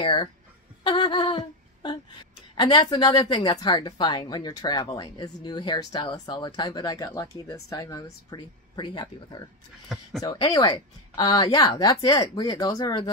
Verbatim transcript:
hair. And that's another thing that's hard to find when you're traveling, is new hairstylists all the time. But I got lucky this time. I was pretty pretty happy with her. So anyway, uh, yeah, that's it. We those are the